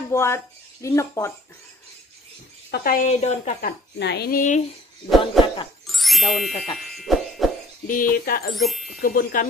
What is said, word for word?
buat dinepot pakai daun kakak. Nah, ini daun kakak, daun kakak di kebun kami